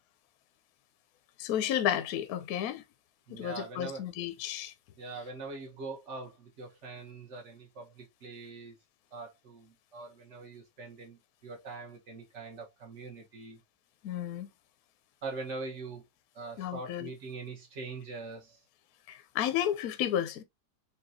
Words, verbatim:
Social battery. Okay. It was a Yeah, whenever percentage. yeah, whenever you go out with your friends or any public place, or to or whenever you spend in your time with any kind of community, Hmm. or whenever you uh, start Okay. meeting any strangers. I think fifty percent.